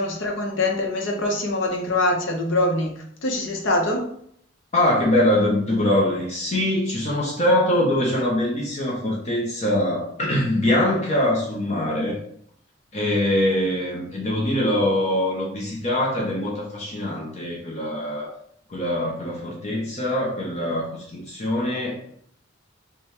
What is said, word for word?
Sono stracontenta, il mese prossimo vado in Croazia, a Dubrovnik. Tu ci sei stato? Ah, che bella Du- Dubrovnik. Sì, ci sono stato dove c'è una bellissima fortezza bianca sul mare e, e devo dire l'ho l'ho visitata ed è molto affascinante quella, quella- quella fortezza, quella costruzione